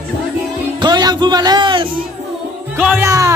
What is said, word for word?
Goyang Bumales. Goyang.